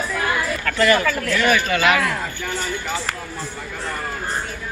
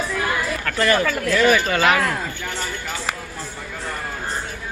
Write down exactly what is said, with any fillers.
అట్లా కాదు, ఇట్లా లాగా